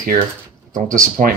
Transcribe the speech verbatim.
here. Don't disappoint